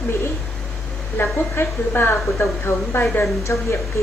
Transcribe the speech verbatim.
Mỹ là quốc khách thứ ba của Tổng thống Biden trong nhiệm kỳ